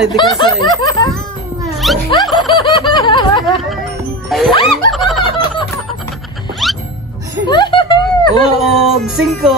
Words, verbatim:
Hindi kasay. Oo, singko.